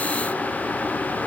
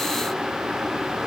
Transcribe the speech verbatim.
(no speech)